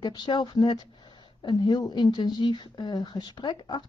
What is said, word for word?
Ik heb zelf net een heel intensief uh, gesprek achter